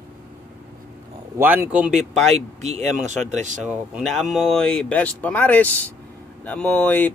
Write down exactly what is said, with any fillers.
one kumbi five p m mga sodres. So kung naamoy best pamares, naamoy